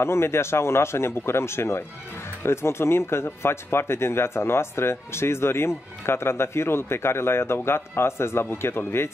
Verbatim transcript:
Anume de așa un așa ne bucurăm și noi. Îți mulțumim că faci parte din viața noastră și îți dorim ca trandafirul pe care l-ai adăugat astăzi la buchetul vieții